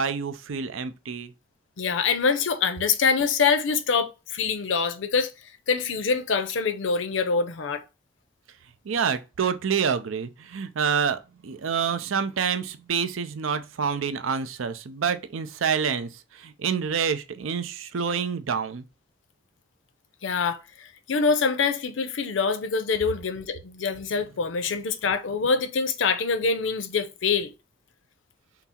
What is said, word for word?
why you feel empty. Yeah, and once you understand yourself, you stop feeling lost because confusion comes from ignoring your own heart. Yeah, totally agree. Uh, uh, sometimes peace is not found in answers, but in silence, in rest, in slowing down. Yeah, you know, sometimes people feel lost because they don't give themselves permission to start over. They think starting again means they fail.